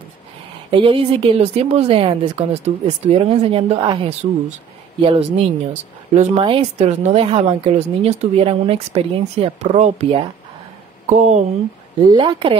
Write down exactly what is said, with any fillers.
Ella dice que en los tiempos de antes, cuando estu- estuvieron enseñando a Jesús y a los niños, los maestros no dejaban que los niños tuvieran una experiencia propia con la creación